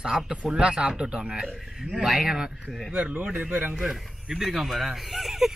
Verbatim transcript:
சாப்பிட்டு ஃபுல்லா சாப்பிட்டுட்டோங்க. பயங்கரமா லோடு ரிப்பேர் அங்க எப்படி இருக்கான் பாரு.